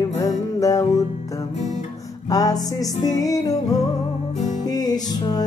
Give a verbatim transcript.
भन्दा उत्तम आशिष दिनुभयो ईश्वर।